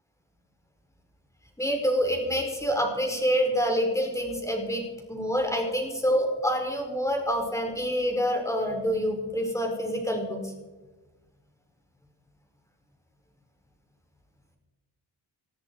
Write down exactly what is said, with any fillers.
Me too. It makes you appreciate the little things a bit more. I think so. Are you more of an e-reader or do you prefer physical books?